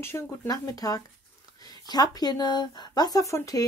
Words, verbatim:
Schönen guten Nachmittag. Ich habe hier eine Wasserfontäne